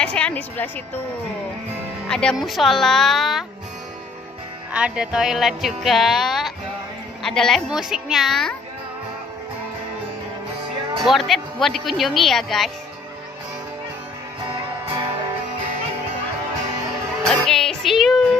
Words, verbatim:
Lesehan di sebelah situ. Ada musola, ada toilet juga, ada live musiknya. Worth it buat dikunjungi ya guys. Oke, okay, see you.